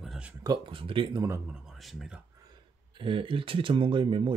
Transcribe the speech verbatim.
안녕하십니까. 고성들이 너무나 너무나 많으십니다. 에, 일칠이 전문가의 메모